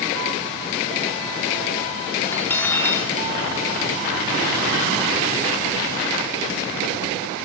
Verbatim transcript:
(no speech)